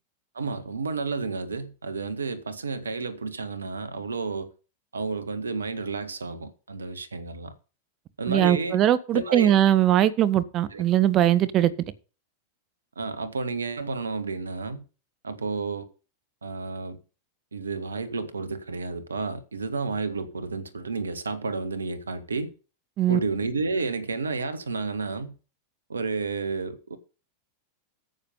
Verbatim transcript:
ஆமா. ரொம்ப நல்லதுங்க அது. அது வந்து பசங்க கையில பிடிச்சாங்கன்னா, அவ்ளோ அவங்களுக்கு வந்து மைண்ட் ரிலாக்ஸ் ஆகும். அந்த விஷயங்கள்லாம். அது மாரி அவனுக்கு ஒரு தடவ இந்த மாரி குடுத்தேங்க. அவன் வாய்க்குள்ள போட்டான். சரிங்க. அதுலேருந்து பயந்துட்டு எடுத்துட்டேன். அ அப்போ நீங்க என்ன பண்ணணும் அப்டின்னா, அப்போ ஆ இது வாய்க்குள்ள போறது கிடையாதுப்பா. இதுதான் வாய்க்குள்ள போறதுன்னு சொல்லிட்டு நீங்க சாப்பாட வந்து நீங்க காட்டி ம். ஊட்டி விடணும். இது எனக்கு என்ன யார் சொன்னாங்கன்னா, ஒரு